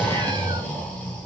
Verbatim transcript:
(no speech)